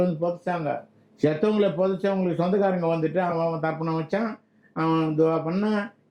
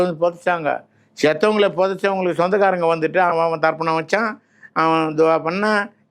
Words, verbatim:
புதைச்சாங்க. செத்தவங்களை புதைச்சவங்களுக்கு சொந்தக்காரங்க வந்துட்டு அவன் அவன் தர்ப்பணம் வச்சான், அவன் துவா பண்ணான்,